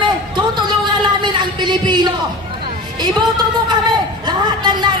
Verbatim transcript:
Tutulungan namin ang Pilipino. Iboto mo kami, lahat ng